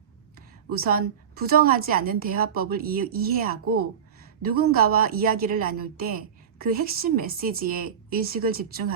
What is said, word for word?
우선 부정하지 않는 대화법을 이, 이해하고 누군가와 이야기를 나눌 때 그 핵심 메시지에 의식을 집중하고